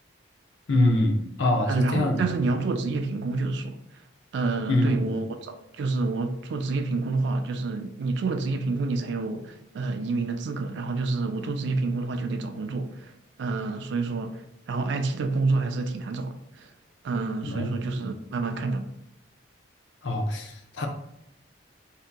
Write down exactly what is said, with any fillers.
嗯嗯，哦，是这样的。但是然后但是你要做职业评估，就是说，呃，对嗯我我找就是我做职业评估的话，就是你做了职业评估，你才有呃移民的资格。然后就是我做职业评估的话，就得找工作，嗯、所以说，然后 I T 的工作还是挺难找的，嗯、所以说就是慢慢看着。哦，他